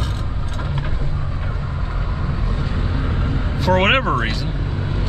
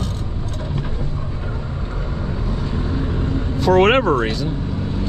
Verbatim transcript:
For whatever reason,